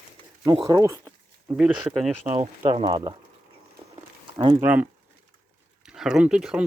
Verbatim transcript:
Ну, хруст більше, звісно, у торнадо. Він прям хрумтить, хрумтить.